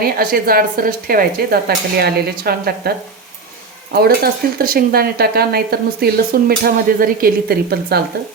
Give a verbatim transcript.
असे जाडसरच ठेवायचे, दाताखाली आलेले छान लागतात. आवडत असतील तर शेंगदाणे टाका, नाहीतर नुसती लसूण मिठामध्ये जरी केली तरी पण चालतं.